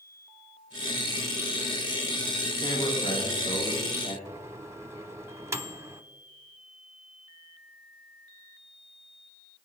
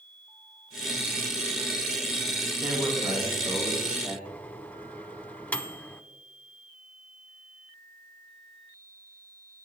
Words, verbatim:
It was nice, always nice.